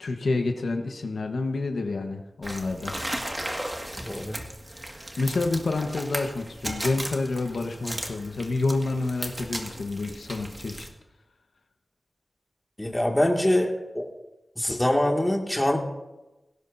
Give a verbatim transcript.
Türkiye'ye getiren isimlerden biridir yani onlardan. Doğru. Mesela bir parantez daha açmak istiyorum. Cem Karaca ve Barış Manço. Mesela bir yorumlarını merak ediyorum senin bu iki sanatçı için. Ya bence zamanının çağın